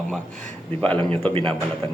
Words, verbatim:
Di ba alam nyo to, binabalatan